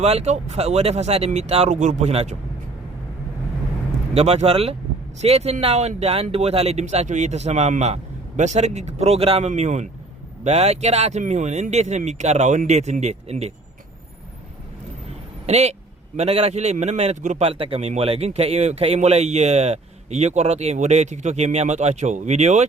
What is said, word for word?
ባልከው ወደ ፈሳድ የሚጣሩ ግሩፖች ናቸው ገባችሁ አይደለ ሴትና ወንድ አንድ ቦታ ላይ ድምጻቸው እየተሰማማ በሰርግ ፕሮግራምም ይሁን በቂራአትም ይሁን እንዴት ነው የሚቀራው እንዴት እንዴት እንዴት እኔ በነገራችን ላይ ምንም አይነት ግሩፕ አልተጠቀመም ኢሞ ላይ ግን ከኢሞ ላይ እየቆረጡ ወደ ቲክቶክ የሚያመጧቸው ቪዲዮዎች